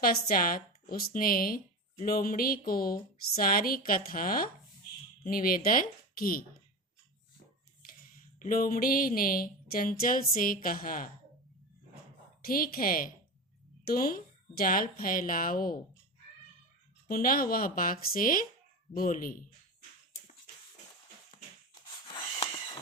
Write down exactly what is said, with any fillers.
पश्चात उसने लोमड़ी को सारी कथा निवेदन की। लोमड़ी ने चंचल से कहा, ठीक है, तुम जाल फैलाओ। पुनः वह बाघ से बोली।